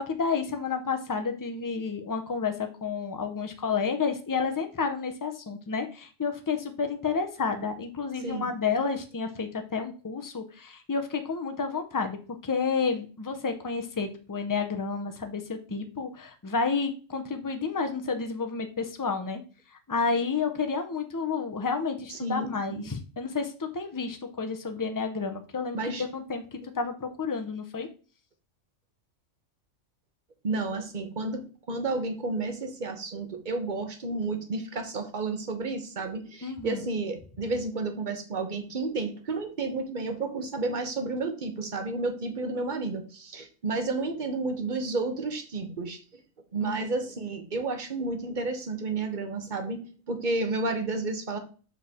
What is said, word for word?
que daí, semana passada, eu tive uma conversa com alguns colegas e elas entraram nesse assunto, né? E eu fiquei super interessada. Inclusive, uma Sim. delas tinha feito até um curso e eu fiquei com muita vontade, porque você conhecer, tipo, o enneagrama, saber seu tipo, vai contribuir demais no seu desenvolvimento pessoal, né? Aí eu queria muito realmente estudar Sim, mais. Eu não sei se tu tem visto coisas sobre enneagrama, porque eu lembro que teve mas um tempo que tu estava procurando, não foi? não, assim, quando, quando alguém começa esse assunto, eu gosto muito de ficar só falando sobre isso, sabe? E Uhum. assim, de vez em quando eu converso com alguém que entende, porque eu não entendo muito bem, eu procuro saber mais sobre o meu tipo, sabe? O meu tipo e o do meu marido. Mas eu não entendo muito dos outros tipos. Mas Uhum. assim, eu acho muito interessante o enneagrama, sabe? Porque meu marido às vezes fala